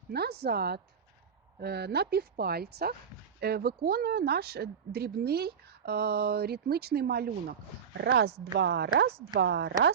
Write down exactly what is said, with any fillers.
назад, на півпальцях виконую наш дрібний ритмічний малюнок. Раз, два, раз, два, раз.